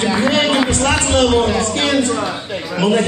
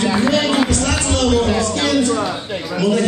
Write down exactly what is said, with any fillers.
Creating this last level of skills.